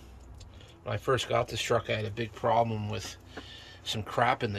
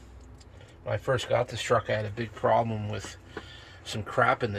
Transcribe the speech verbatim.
When I first got this truck, I had a big problem with some crap in the